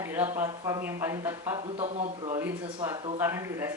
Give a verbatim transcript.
adalah platform yang paling tepat untuk ngobrolin sesuatu karena durasi